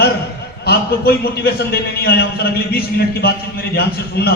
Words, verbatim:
आपको कोई मोटिवेशन देने नहीं आया हूं सर। अगली बीस मिनट की बातचीत मेरे ध्यान से सुनना।